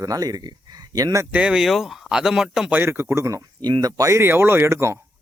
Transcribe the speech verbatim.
அதனால இருக்குது. என்ன தேவையோ அதை மட்டும் பயிருக்கு கொடுக்கணும். இந்த பயிர் எவ்வளோ எடுக்கும்